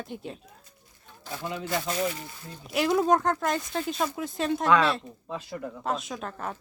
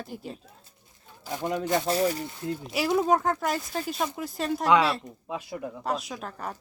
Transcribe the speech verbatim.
থেকে। এখন আমি দেখাবো থ্রি পিস। এগুলো বোরখার প্রাইসটা কি সবগুলো সেম থাকবে? পাঁচশো টাকা। পাঁচশো টাকা।